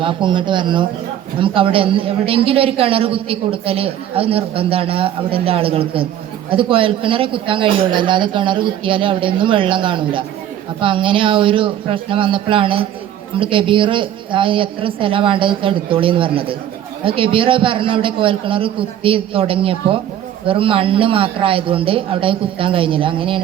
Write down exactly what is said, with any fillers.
അപ്പോൾ ഇങ്ങോട്ട് പറഞ്ഞു നമുക്ക് അവിടെ എവിടെയെങ്കിലും ഒരു കിണർ കുത്തി കൊടുക്കൽ അത് നിർബന്ധമാണ് അവിടെ എല്ലാ ആളുകൾക്ക്. അത് കുഴൽക്കിണറെ കുത്താൻ കഴിയുള്ളൂ, അല്ലാതെ കിണർ കുത്തിയാൽ അവിടെ ഒന്നും വെള്ളം കാണൂല. അപ്പം അങ്ങനെ ആ ഒരു പ്രശ്നം വന്നപ്പോഴാണ് നമ്മൾ കബീർ എത്ര സ്ഥലം വേണ്ടത് എടുത്തോളി എന്ന് പറഞ്ഞത്. അത് കബീർ പറഞ്ഞ അവിടെ കുഴൽക്കിണർ കുത്തി തുടങ്ങിയപ്പോൾ വെറും മണ്ണ് മാത്രമായതുകൊണ്ട് അവിടെ കുത്താൻ കഴിഞ്ഞില്ല. അങ്ങനെയാണ്